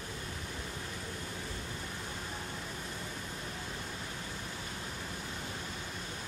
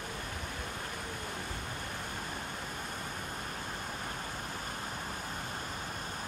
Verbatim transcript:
(no speech)